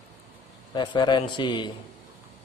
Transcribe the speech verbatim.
Referensi